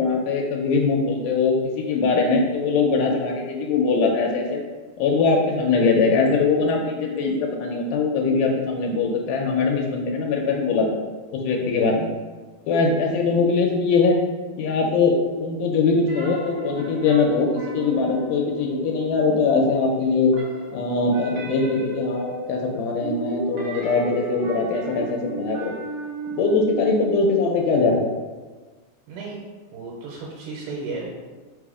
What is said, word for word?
वहाँ पे कभी भी मुंह खोलते हो किसी के बारे में, तो वो लोग बढ़ा चढ़ा के कि जी वो बोल रहा था ऐसे ऐसे, और वो आपके सामने भी आ जाएगा। ऐसे लोगों को ना अपनी इज्जत बेइज्जती का पता नहीं होता, वो कभी भी आपके सामने बोल सकता है, हाँ मैडम इस बंदे ने ना मेरे पे ऐसे बोला था उस व्यक्ति के बारे में। तो ऐसे ऐसे लोगों के लिए ये है कि आप उनको जो भी कुछ कहो तो पॉजिटिव वे में कहो, किसी के भी बारे में कोई भी चीज़ होती नहीं है वो तो ऐसे आपके लिए अ, पहले देख लेते कि हाँ आप कैसा पढ़ा रहे हैं, तो उन्होंने बताया कि जैसे वो पढ़ाते हैं ऐसा ऐसे ऐसे पढ़ाया करो, तो उसकी तारीफ करते हो उसके सामने क्या जा रहा है। नहीं, वो तो सब चीज़ सही है।